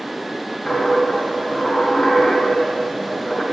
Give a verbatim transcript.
(no speech)